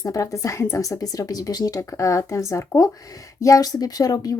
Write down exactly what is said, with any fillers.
Naprawdę zachęcam sobie zrobić bieżniczek w tym wzorku. Ja już sobie przerobiłam